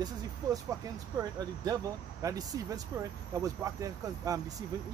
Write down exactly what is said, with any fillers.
This is the first fucking spirit of the devil, that deceiving spirit that was back there um, deceiving